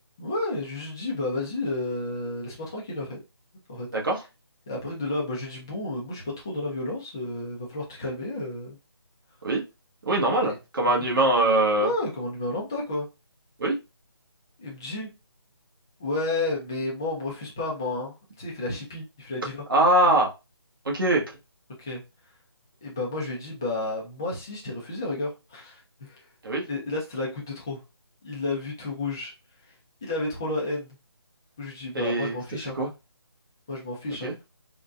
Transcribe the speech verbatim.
Ouais, je lui ai dit, bah vas-y, euh, laisse-moi tranquille en fait. En fait. D'accord? Et après de là, bah, je lui ai dit, bon, euh, moi je suis pas trop dans la violence, euh, va falloir te calmer. Euh... Oui. Oui, normal. Et... Comme un humain. Euh... Ouais, comme un humain lambda quoi. Oui. Il me dit, ouais, mais moi on me refuse pas, moi. Hein. Tu sais, il fait la chippie, il fait la diva. Ah, ok. Ok. Et bah moi je lui ai dit, bah moi si, je t'ai refusé, regarde. Oui. Et là c'était la goutte de trop. Il l'a vu tout rouge. Il avait trop la haine. Je lui dis, bah, et moi je m'en fiche. Quoi? Moi je m'en fiche. Okay. Hein.